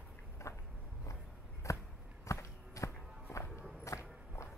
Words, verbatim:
(no speech)